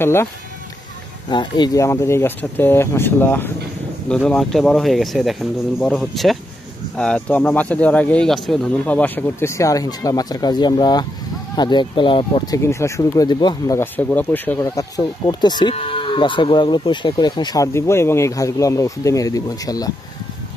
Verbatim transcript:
মাশাআল্লাহ। এই যে আমাদের এই গাছটাতে মাশাআল্লাহ ধুন্দুল অনেকটা বড় হয়ে গেছে, দেখেন ধুন্দুল বড় হচ্ছে। তো আমরা মাচা দেওয়ার আগেই গাছ থেকে ধুন্দুল পাবো আশা করতেছি। আর ইনশাআল্লাহ মাচার কাজই আমরা দু এক বেলা পর থেকে ইনশাআল্লাহ শুরু করে দিব। আমরা গাছের গোড়া পরিষ্কার করার কাজ করতেছি, গাছের গোড়াগুলো পরিষ্কার করে এখানে সার দিব এবং এই ঘাসগুলো আমরা ওষুধে মেরে দিব ইনশাআল্লাহ।